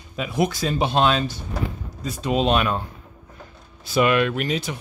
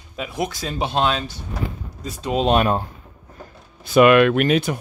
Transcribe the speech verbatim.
that hooks in behind this door liner. So we need to